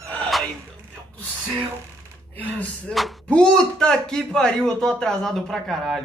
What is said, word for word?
Ai, meu Deus do céu. Meu Deus do céu. Puta que pariu, eu tô atrasado pra caralho.